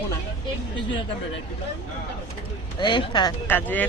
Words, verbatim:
Esta calle